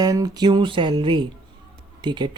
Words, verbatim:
N Q salary, ठीक है।